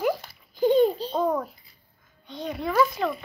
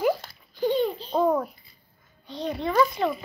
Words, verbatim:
ओ हे reverse लो